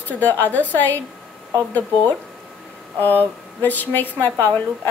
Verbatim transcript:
to the other side of the board, uh, which makes my power loop